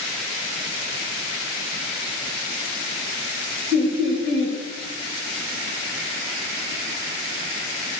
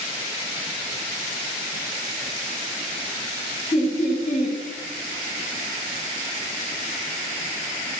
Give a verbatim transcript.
(no speech)